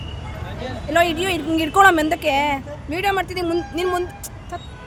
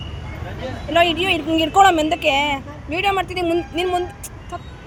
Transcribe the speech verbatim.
ಇಲ್ಲ ಇದೆಯೋ ಹಿಂಗೆ ಇಟ್ಕೊಳ್ಳೋ ಮೆಂದಕ್ಕೆ ವೀಡಿಯೋ ಮಾಡ್ತಿದ್ದೀನಿ ಮುಂದೆ ನೀನು ಮುಂದೆ